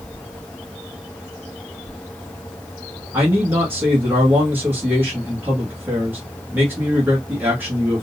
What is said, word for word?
I need not say that our long association in public affairs makes me regret the action you have